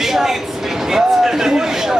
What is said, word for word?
Big tits, big tits.